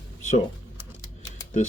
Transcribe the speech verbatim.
So this